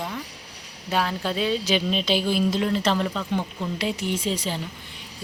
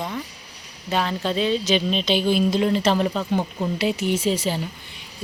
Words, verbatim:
దానికి అదే జర్మినేట్ అయ్యి ఇందులోని తమలపాకు మొక్క ఉంటే తీసేసాను.